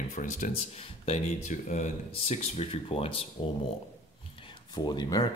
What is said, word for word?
for instance, they need to earn six victory points or more. For the American